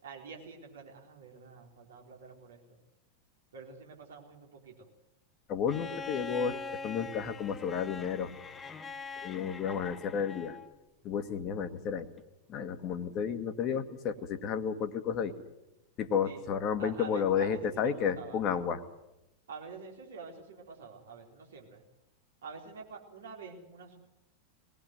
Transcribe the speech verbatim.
al día siguiente, en plan de, ah, verdad, faltaba plátano por eso. Pero eso sí me pasaba muy, muy poquito. ¿A vos nunca te llegó estando en caja como a sobrar dinero? Y digamos, en el cierre del día. Y vos decís, mierda, ¿qué será ahí? Ay, no, como no te, no te digo, no sé, pusiste algo, cualquier cosa ahí. Tipo, te sobraron veinte bolos, vos dijiste, ¿sabes qué? Un agua. A veces sí, sí, a veces sí me pasaba, a veces, no siempre. A veces me pasaba, una vez, una,